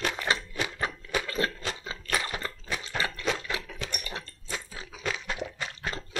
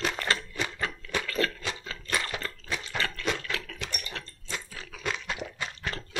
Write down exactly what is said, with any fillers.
(no speech)